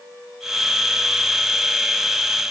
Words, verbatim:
(no speech)